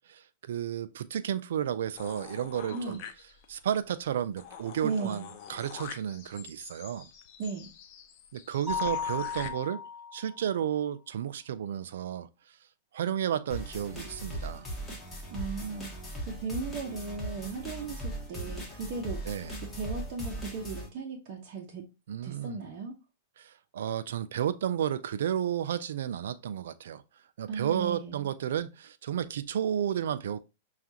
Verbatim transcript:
그 부트캠프라고 해서 이런 거를 좀 스파르타처럼 몇 오 개월 네. 동안 가르쳐 주는 그런 게 있어요. 네. 근데 거기서 배웠던 거를 실제로 접목시켜 보면서 활용해 봤던 기억이 있습니다. 아. 그 배운 거를 활용하실 때 그대로 네. 그 배웠던 거 그대로 이렇게 하니까 잘 됐 음. 됐었나요? 어 저는 배웠던 거를 그대로 하지는 않았던 것 같아요. 어 아 배웠던 네. 것들은 정말 기초들만 배웠